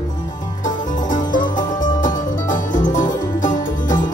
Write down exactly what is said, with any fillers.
(no speech)